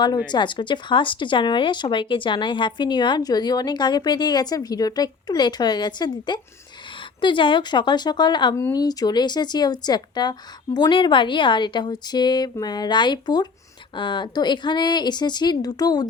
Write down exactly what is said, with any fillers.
সকাল হচ্ছে, আজকে হচ্ছে ফার্স্ট জানুয়ারি। সবাইকে জানাই হ্যাপি নিউ ইয়ার। যদিও অনেক আগে পেরিয়ে গেছে, ভিডিওটা একটু লেট হয়ে গেছে দিতে। তো যাই হোক, সকাল সকাল আমি চলে এসেছি হচ্ছে একটা বোনের বাড়ি, আর এটা হচ্ছে রায়পুর। তো এখানে এসেছি দুটো